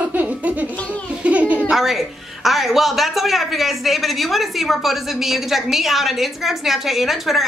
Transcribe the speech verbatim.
All right. All right. Well, that's all we have for you guys today. But if you want to see more photos of me, you can check me out on Instagram, Snapchat, and on Twitter